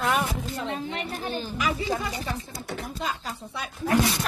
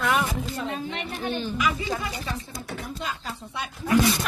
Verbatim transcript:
Ah, agin ka, kakasasay.